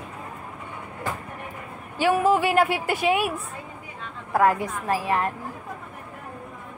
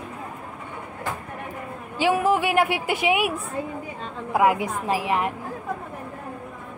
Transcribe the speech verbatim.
Yung movie na Fifty Shades? Tragis na yan.